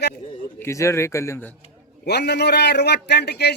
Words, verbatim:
KG ರೀ ಕಲ್ಲಿಂದ ಒಂದು ನೂರ ಅರವತ್ತೆಂಟು ಕೆಜಿ